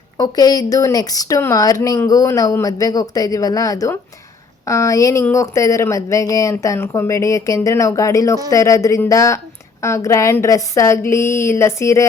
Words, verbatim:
Okay, ಇದು next morning ನಾವು ಮದುವೆಗೆ ಹೋಗ್ತಾ ಇದ್ದೀವಲ್ಲ ಅದು. ಏನು ಹಿಂಗೆ ಹೋಗ್ತಾ ಇದ್ದಾರೆ ಮದುವೆಗೆ ಅಂತ ಅಂದ್ಕೊಬೇಡಿ, ಯಾಕೆಂದರೆ ನಾವು ಗಾಡೀಲಿ ಹೋಗ್ತಾ ಇರೋದ್ರಿಂದ ಗ್ರ್ಯಾಂಡ್ ಡ್ರೆಸ್ ಆಗಲಿ ಇಲ್ಲ ಸೀರೆ